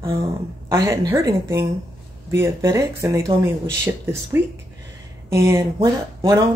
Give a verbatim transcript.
Um, I hadn't heard anything via FedEx, and they told me it was shipped this week. And went, up, went on